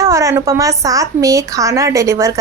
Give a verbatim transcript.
और अनुपमा साथ में खाना डिलीवर